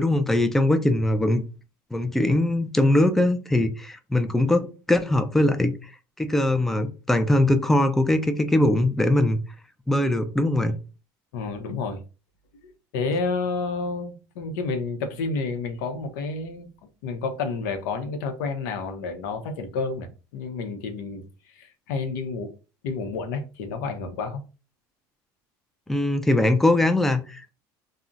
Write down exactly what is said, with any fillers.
Đúng hông? Tại vì trong quá trình mà vận vận chuyển trong nước á, thì mình cũng có kết hợp với lại cái cơ mà toàn thân, cơ core của cái cái cái cái bụng để mình bơi được, đúng hông bạn? Ờ, đúng rồi. Thế, ơ, khi mình tập gym thì mình có một cái mình có cần phải có những cái thói quen nào để nó phát triển cơ không nhỉ? Như mình thì mình hay đi ngủ đi ngủ muộn ấy, thì nó có ảnh hưởng quá không? Ừm, thì bạn cố gắng là